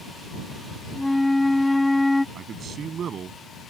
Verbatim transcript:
I could see little.